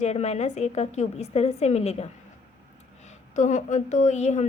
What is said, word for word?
Z minus ए का cube इस तरह से मिलेगा। तो तो ये हम